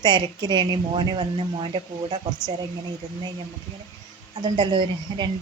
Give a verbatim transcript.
തിരക്കിലാണ് മോന് വന്ന് മോൻ്റെ കൂടെ കുറച്ച് നേരം ഇങ്ങനെ ഇരുന്ന് നമുക്കിങ്ങനെ അതുണ്ടല്ലോ ഒരു രണ്ട്